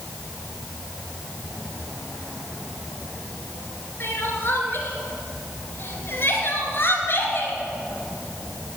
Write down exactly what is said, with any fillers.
(no speech)